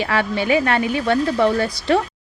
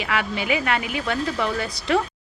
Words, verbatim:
ಆದಮೇಲೆ ನಾನಿಲ್ಲಿ ಒಂದು ಬೌಲಷ್ಟು